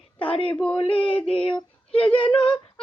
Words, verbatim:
তারে বলে দিও সে যেন